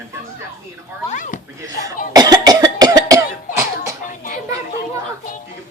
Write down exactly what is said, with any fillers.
Stephanie and Artie begin to